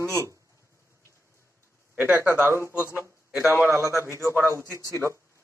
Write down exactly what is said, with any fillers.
এটা একটা দারুণ প্রশ্ন, এটা আমার আলাদা ভিডিও করা উচিত ছিল,